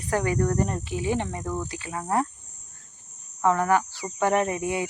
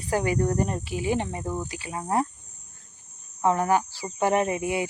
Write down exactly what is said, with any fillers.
லேசாக வெது வெதுன்னு இருக்கையிலே நம்ம இதை ஊற்றிக்கலாங்க. அவ்வளோதான், சூப்பராக ரெடி ஆயிடுச்சு.